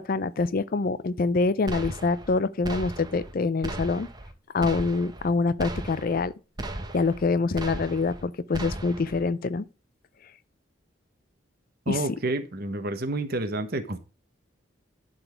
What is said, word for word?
bacana, te hacía como entender y analizar todo lo que vemos usted te- te- en el salón a, un- a una práctica real y a lo que vemos en la realidad, porque pues es muy diferente, ¿no? Y Oh, ok, sí, pues me parece muy interesante.